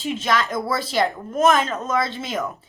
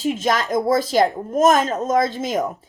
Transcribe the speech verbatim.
two giant, or worse yet, one large meal.